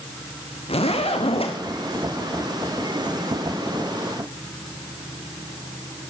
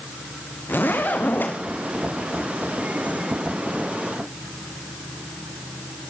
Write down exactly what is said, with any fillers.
(no speech)